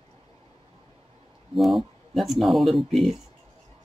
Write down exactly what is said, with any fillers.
Well, that's not a little beast.